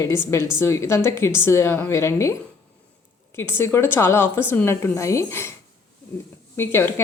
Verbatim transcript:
Ladies belts, ఇదంతా kids వేరండి. Kids కూడా చాలా ఆఫర్స్ ఉన్నట్టున్నాయి. మీకు ఎవరికైనా